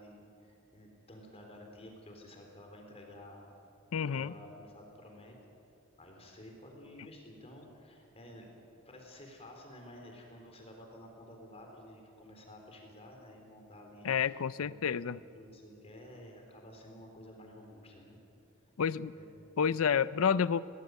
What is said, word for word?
eh, tanto da garantia, porque você sabe que ela vai entregar o que Uhum. ela de fato promete, aí você pode investir. Então, é, parece ser fácil, né? Mas quando você vai botar na ponta do lápis e começar a pesquisar, né? E montar ali É, com certeza. o que você quer, acaba sendo uma coisa mais robusta, né? Pois, pois é, brother, eu vou